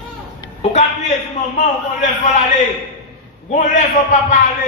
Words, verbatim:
Vous appuyer sur maman, on laisse aller. On laisse papa aller.